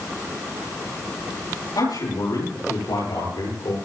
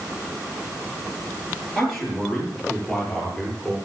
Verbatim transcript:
Actually, we're in quite a